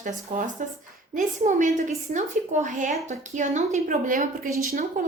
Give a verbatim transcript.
das costas. Nesse momento aqui, se não ficou reto aqui, ó, não tem problema, porque a gente não colocou